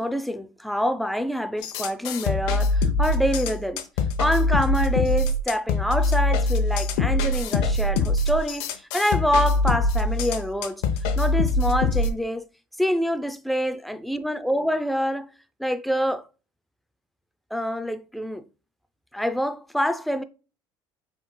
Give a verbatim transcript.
Noticing how buying habits quietly mirror our daily rhythms. On calmer days, stepping outside feels like entering a shared story, and I walk past familiar roads, notice small changes, see new displays, and even over here, like uh, uh, like um, I walk past familiar